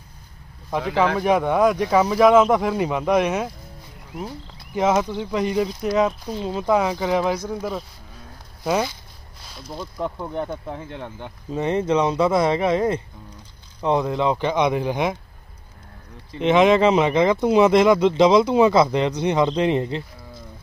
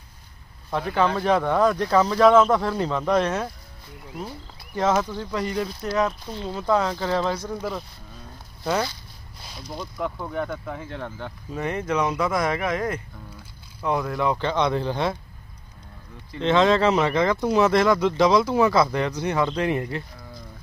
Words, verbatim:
ਅੱਜ ਕੰਮ ਜ਼ਿਆਦਾ ਜੇ ਕੰਮ ਜ਼ਿਆਦਾ ਹੁੰਦਾ ਫਿਰ ਨਹੀਂ ਬੰਦਾ ਇਹ ਹੈ ਕਿਆ ਤੁਸੀਂ ਪਹੀ ਦੇ ਵਿੱਚ ਯਾਰ ਧੂਮ ਮਧਾਂ ਕਰਿਆ ਵਾ ਸੁਰਿੰਦਰ ਹੈ ਬਹੁਤ ਕੱਖ ਹੋ ਗਿਆ ਤਾਂ ਹੀ ਜਲਾਉਂਦਾ ਨਹੀਂ ਜਲਾਉਂਦਾ ਤਾਂ ਹੈਗਾ ਇਹ ਆਹ ਦੇਖ ਲਾ ਔਖਾ ਆ ਦੇਖ ਲੈ ਹੈ ਇਹੋ ਜਿਹਾ ਕੰਮ ਨਾ ਕਰੇਗਾ ਧੂੰਆਂ ਦੇਖ ਲਾ ਡਬਲ ਧੂੰਆਂ ਕਰਦੇ ਆ ਤੁਸੀਂ ਹਟਦੇ ਨਹੀਂ ਹੈਗੇ